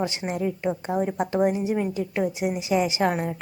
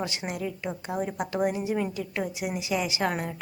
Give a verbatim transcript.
കുറച്ച് നേരം ഇട്ട് വെക്കുക. ഒരു പത്ത് പതിനഞ്ച് മിനിറ്റ് ഇട്ട് വെച്ചതിന് ശേഷമാണ് കേട്ടോ